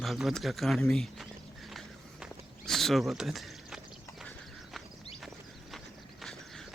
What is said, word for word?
भागवत काका आणि मी सोबत आहेत.